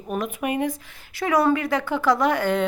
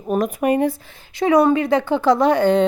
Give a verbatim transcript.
unutmayınız. Şöyle on bir dakika kala e,